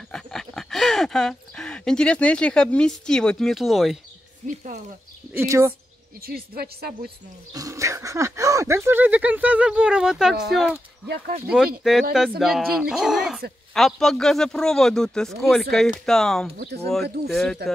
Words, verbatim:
Интересно, если их обмести вот метлой. Сметала. И что? И через два часа будет снова. Так слушай, до конца забора вот так все. Я каждый день. Вот это да. День начинается. А по газопроводу-то сколько их там? Вот это.